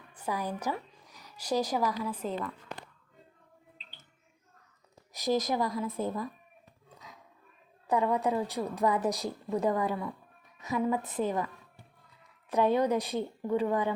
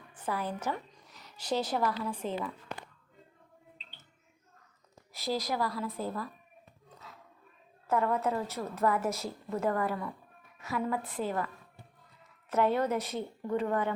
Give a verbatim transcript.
సాయంత్రం శేషవాహన సేవ. శేషవాహన సేవ తర్వాత రోజు ద్వాదశి బుధవారము హనుమత్ సేవ. త్రయోదశి గురువారం